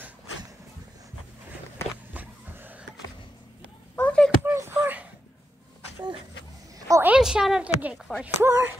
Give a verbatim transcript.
Oh, Jake forty-four. Oh, and shout out to Jake forty-four.